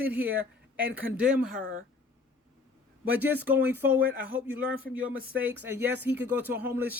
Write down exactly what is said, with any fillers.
sit here and condemn her. But just going forward, I hope you learn from your mistakes. And yes, he could go to a homeless